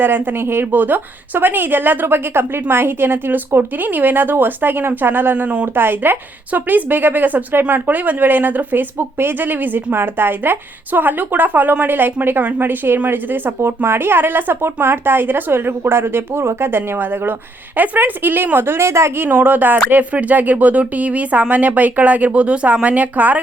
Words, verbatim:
ಅಂತಲೇ ಹೇಳ್ಬೋದು. ಸೊ ಬನ್ನಿ ಇದೆಲ್ಲದ್ರ ಬಗ್ಗೆ ಕಂಪ್ಲೀಟ್ ಮಾಹಿತಿಯನ್ನು ತಿಳಿಸ್ಕೊಡ್ತೀನಿ. ನೀವೇನಾದರೂ ಹೊಸದಾಗಿ ನಮ್ಮ ಚಾನಲನ್ನು ನೋಡ್ತಾ ಇದ್ದರೆ ಸೊ ಪ್ಲೀಸ್ ಬೇಗ ಬೇಗ ಸಬ್ಸ್ಕ್ರೈಬ್ ಮಾಡ್ಕೊಳ್ಳಿ. ಒಂದು ವೇಳೆ ಏನಾದರೂ ಫೇಸ್ಬುಕ್ ಪೇಜಲ್ಲಿ ವಿಸಿಟ್ ಮಾಡ್ತಾ ಇದ್ದರೆ ಸೊ ಅಲ್ಲೂ ಕೂಡ ಫಾಲೋ ಮಾಡಿ, ಲೈಕ್ ಮಾಡಿ, ಕಮೆಂಟ್ ಮಾಡಿ, ಶೇರ್ ಮಾಡಿ, ಜೊತೆಗೆ ಸಪೋರ್ಟ್ ಮಾಡಿ. ಯಾರೆಲ್ಲ ಸಪೋರ್ಟ್ ಮಾಡ್ತಾ ಇದ್ದೀರಾ ಸೊ ಎಲ್ಲರಿಗೂ ಕೂಡ ಹೃದಯಪೂರ್ವಕ ಧನ್ಯವಾದಗಳು. ಎಸ್ ಫ್ರೆಂಡ್ಸ್, ಇಲ್ಲಿ ಮೊದಲನೇದಾಗಿ ನೋಡೋದಾದರೆ ಫ್ರಿಡ್ಜ್ ಆಗಿರ್ಬೋದು, ಟಿ ವಿ, ಸಾಮಾನ್ಯ ಬೈಕ್ಗಳಾಗಿರ್ಬೋದು, ಸಾಮಾನ್ಯ ಕಾರ್